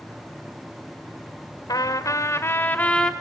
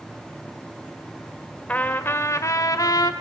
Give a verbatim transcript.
(no speech)